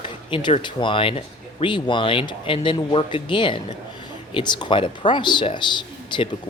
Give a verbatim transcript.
intertwine, rewind, and then work again. It's quite a process. Typical